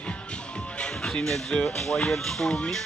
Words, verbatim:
Sinedze Royal Faux Mix.